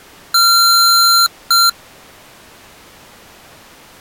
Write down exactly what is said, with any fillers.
(no speech)